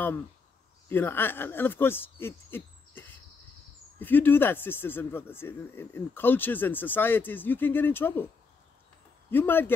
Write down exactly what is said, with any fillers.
Um, you know, I, and of course, it, it, if you do that, sisters and brothers, in, in, in cultures and societies, you can get in trouble. You might get